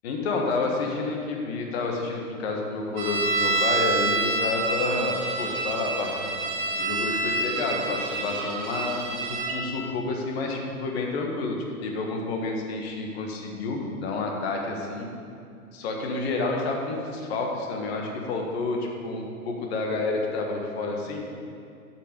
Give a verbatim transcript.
Então, estava assistindo aqui, estava assistindo aqui em casa com meu coroa com meu pai, aí eu tava, pô, te falar, pá, o jogo hoje foi pegado, passou, passou uma, um, um sufoco assim, mas tipo, foi bem tranquilo, tipo, teve alguns momentos que a gente conseguiu dar um ataque assim, só que no geral a gente tava com muitos desfalques também, eu acho que faltou, tipo, um pouco da galera que tava de fora assim,